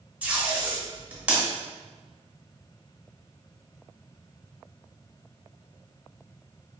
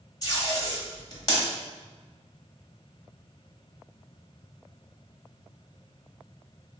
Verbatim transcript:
(no speech)